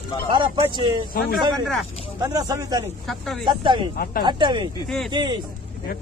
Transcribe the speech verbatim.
बारा पच्चीस पंधरा पंधरा पंधरा सव्वीस झाले सत्तावीस सत्तावीस अठ्ठावीस तीस